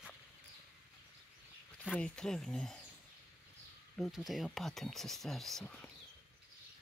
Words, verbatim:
której trewny był tutaj opatem cystersów.